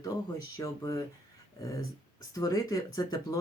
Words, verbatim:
того, щоб створити це тепло